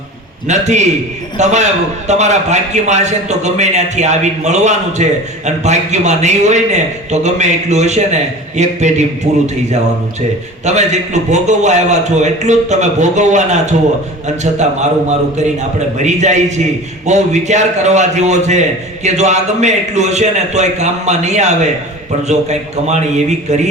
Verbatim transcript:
નથી. તમે તમારા ભાગ્યમાં હશે તો ગમે ત્યાંથી આવીને મળવાનું છે, અને ભાગ્યમાં નહીં હોય ને તો ગમે એટલું હશે ને એક પેઢી પૂરું થઈ જવાનું છે. તમે જેટલું ભોગવવા આવ્યા છો એટલું જ તમે ભોગવવાના છો, અને છતાં મારું મારું કરીને આપણે મરી જાય છીએ. બહુ વિચાર કરવા જેવો છે કે જો આ ગમે એટલું હશે ને તોય કામમાં નહીં આવે, પણ જો કંઈક કમાણી એવી કરી